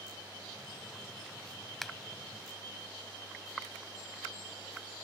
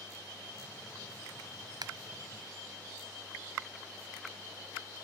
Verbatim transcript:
(no speech)